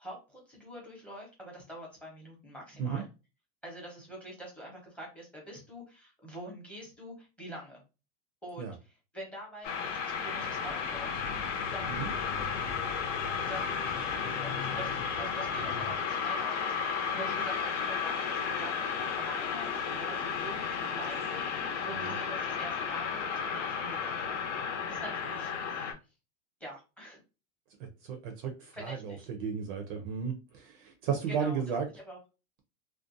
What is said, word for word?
Hauptprozedur durchläuft, aber das dauert zwei Minuten maximal. Mhm. Also, das ist wirklich, dass du einfach gefragt wirst: „Wer bist du? Wohin gehst du? Wie lange?“ Und Ja. wenn dabei nichts Komisches auftaucht, dann Mhm. dann und das also, das geht auch relativ schnell alles. Aber wie gesagt, manche Berater die sind ja alleine, die sind relativ jung, die sind leise und die sehen das das erste Mal und das ist natürlich, ja, Es erzeu erzeugt Fragen auf verdächtig. der Gegenseite. Mhm. Jetzt hast du grade Genau, und das finde ich gesagt aber auch